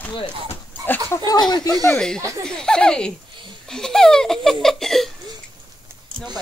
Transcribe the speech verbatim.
What? What are you doing? Hey!